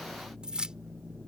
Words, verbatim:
(no speech)